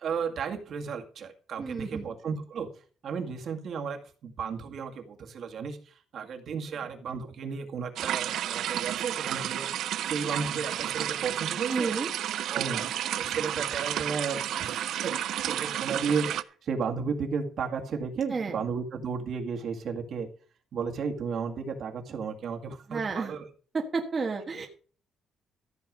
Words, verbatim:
আ direct result চাই। কাউকে হুম, দেখে হুম। পছন্দ হলো। আমি রিসেন্টলি আমার এক বান্ধবী আমাকে বলতেছিল, "জানিস আগের দিন সে আরেক বান্ধবীকে নিয়ে কোন একটা জায়গায় গেছে। সেখানে গিয়ে সেই বান্ধবীর একটা ছেলেকে পছন্দ হয়েছে হুম। এবং ওই ছেলেটা টেরা-টেরা চোখে কোনা দিয়ে সেই বান্ধবীর দিকে তাকাচ্ছে দেখে হ্যাঁ। বান্ধবীটা দৌড় দিয়ে গিয়ে সেই ছেলেকে বলেছে, "এই তুমি আমার দিকে তাকাচ্ছ, তোমার কি আমাকে ভা হ্যাঁ। ভালো"